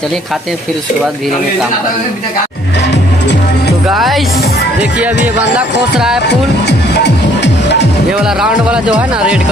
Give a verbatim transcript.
चलिए खाते हैं, फिर उसके बाद धीरे में काम करेंगे। तो गाइस देखिए अभी ये बंदा खोस रहा है फूल, ये वाला राउंड वाला जो है ना रेड